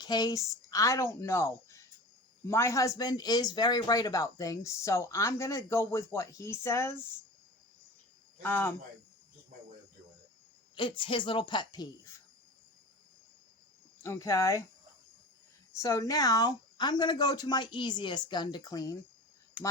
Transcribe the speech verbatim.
case. I don't know. My husband is very right about things, so I'm going to go with what he says. It's um, just, my, just my way of doing it. It's his little pet peeve. Okay? So now, I'm going to go to my easiest gun to clean.